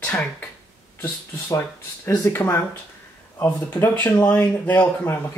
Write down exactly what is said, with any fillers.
tank. Just, just like, just as they come out of the production line, they all come out looking